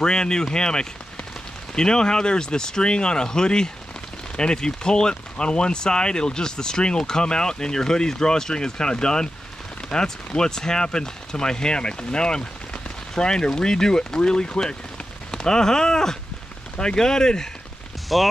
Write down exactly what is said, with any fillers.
brand new hammock. You know how there's the string on a hoodie, and if you pull it on one side, it'll just, the string will come out and your hoodie's drawstring is kind of done? That's what's happened to my hammock, and now I'm trying to redo it really quick. Aha! I got it.